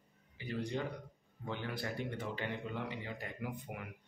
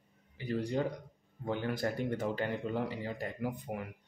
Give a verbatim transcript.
Use your volume setting without any problem in your Tecno phone.